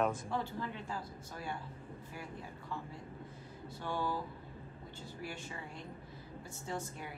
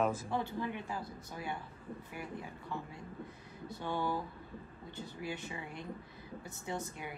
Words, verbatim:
thousand. Oh, two hundred thousand. So yeah, fairly uncommon. So, which is reassuring, but still scary.